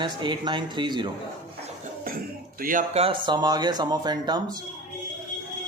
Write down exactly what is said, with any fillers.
Eight nine three zero. तो ये आपका सम आ गया, सम ऑफ एन टर्म्स